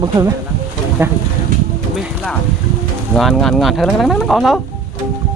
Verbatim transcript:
bưng thường đấy ngon ngon ngon thôi, nó nó nó còn đâu